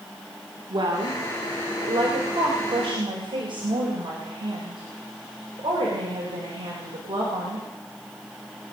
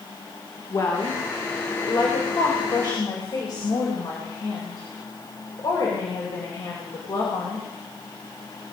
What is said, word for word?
Well, like a cloth brushing my face more than like a hand. Or it may have been a hand with a glove on it.